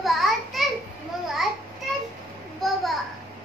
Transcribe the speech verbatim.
Baba, baba, baba.